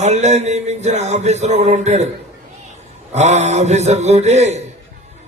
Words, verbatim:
వాళ్ళే నియమించిన ఆఫీసర్ ఒకడు ఉంటాడు. ఆ ఆఫీసర్ తోటి